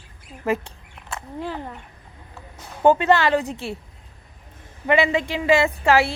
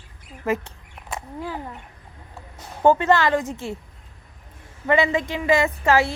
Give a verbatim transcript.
Poppy ഇത് ആലോചിക്ക്. ഇവിടെ എന്തൊക്കെയുണ്ട്? സ്കൈ